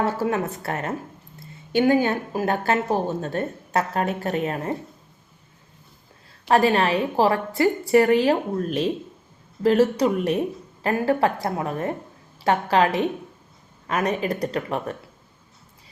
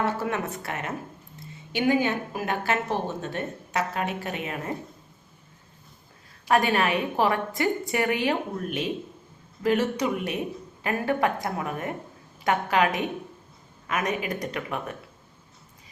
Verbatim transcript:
എല്ലാവർക്കും നമസ്കാരം. ഇന്ന് ഞാൻ ഉണ്ടാക്കാൻ പോകുന്നത് തക്കാളി കറിയാണ്. അതിനായി കുറച്ച് ചെറിയ ഉള്ളി, വെളുത്തുള്ളി, രണ്ട് പച്ചമുളക്, തക്കാളി ആണ് എടുത്തിട്ടുള്ളത്.